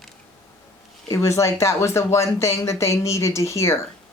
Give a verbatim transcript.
It was like that was the one thing that they needed to hear.